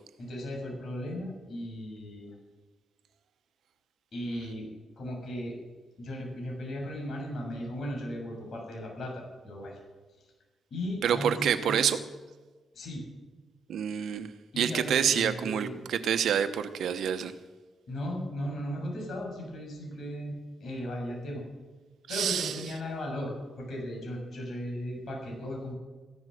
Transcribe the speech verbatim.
Entonces ahí fue el problema y, y como que yo, le, yo peleé con el man y el man me dijo, bueno, yo le devuelvo parte de la plata. Yo, bueno. Y ¿Pero por qué? ¿Por eso? ahí, sí, Mm, ¿Y y él qué te decía? Como el qué te decía de por qué hacía eso? no, no, no, no me contestaba, simple, simple eh, evadía el tema. Pero pues yo no tenía nada de valor, porque de- yo, yo llevé el paquete, todo el